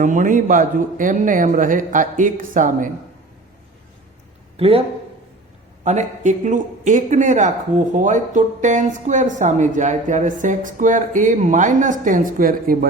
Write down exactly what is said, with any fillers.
જમણી બાજુ એમ ને એમ રહે આ એક સામે. ક્લિયર? અને એકલું એકને રાખવું હોય તો ટેન સ્ક્વેર સામે જાય ત્યારે સેક સ્ક્વેર એ માઇનસ ટેન સ્ક્વેર એ બને.